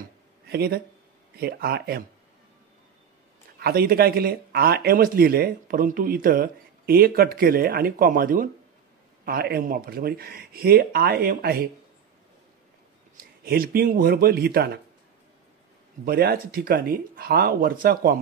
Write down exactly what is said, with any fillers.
आहे का इथं हे आ एम. आता इथं काय केले आ एमच लिहिले परंतु इथं ए कट केले आणि कॉमा देऊन आय एम वापरले. म्हणजे हे आय एम आहे. हेल्पिंग व्हर्ब लिहिताना बऱ्याच ठिकाणी हा वरचा कॉमा